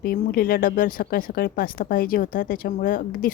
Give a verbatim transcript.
मुलीला डब्यावर सकाळी सकाळी पास्ता पाहिजे होता, त्याच्यामुळे अगदी